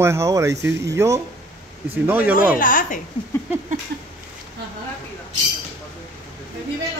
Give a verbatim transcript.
Es ahora, y si y yo, y si no, no yo no lo hago. La hace. Ajá, rápido.